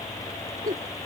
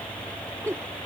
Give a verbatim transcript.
(no speech)